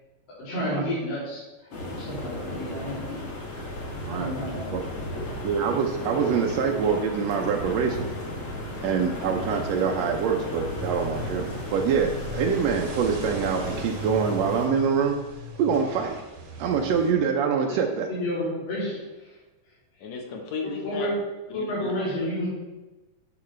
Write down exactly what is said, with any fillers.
trying to get nuts. Yeah, I was I was in the psych ward getting my reparation, and I was trying to tell y'all how it works, but y'all don't want to hear. But yeah, any man pull this thing out and keep going while I'm in the room, we're gonna fight. I'm gonna show you that I don't accept that. In your reparation. And it's completely not. What reparation you